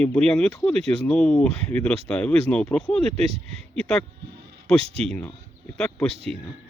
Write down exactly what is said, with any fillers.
Бур'ян відходить і знову відростає. Ви знову проходитесь і так постійно. І так постійно.